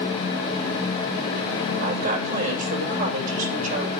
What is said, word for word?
I've got plans for the cottages which I